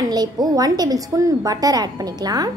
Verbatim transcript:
இப்போ one tablespoon butter add பண்ணிக்கலாம்.